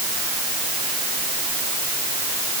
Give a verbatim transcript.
(no speech)